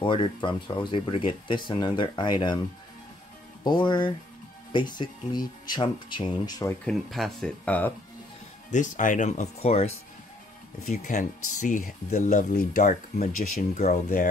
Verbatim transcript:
ordered from, so I was able to get this another item for basically chump change, so I couldn't pass it up. This item, of course, if you can't see the lovely dark magician girl there,